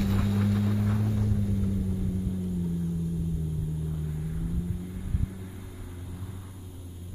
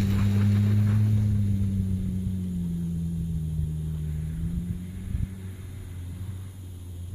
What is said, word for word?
(no speech)